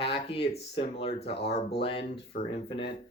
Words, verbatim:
tacky. It's similar to our blend for Infinite.